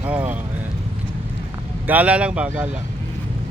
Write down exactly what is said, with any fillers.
Oo, ayan. Gala lang ba? Gala.